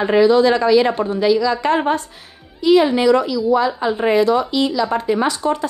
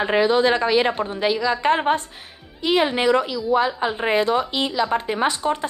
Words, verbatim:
alrededor de la cabellera por donde haya calvas, y el negro igual alrededor y la parte más corta